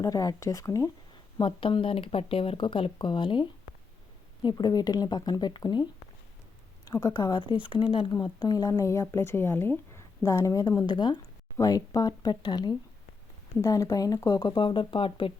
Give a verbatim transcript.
Add చేసుకుని మొత్తం దానికి పట్టే వరకు కలుపుకోవాలి. ఇప్పుడు వీటిని పక్కన పెట్టుకుని ఒక కవర్ తీసుకుని దానికి మొత్తం ఇలా నెయ్యి అప్లై చేయాలి. దాని మీద ముందుగా వైట్ పార్ట్ పెట్టాలి. దానిపైన కోకో పౌడర్ పార్ట్ పెట్టి